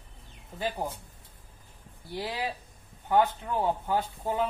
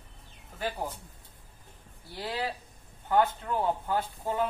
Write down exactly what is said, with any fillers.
तो देखो ये फर्स्ट रो और फर्स्ट कॉलम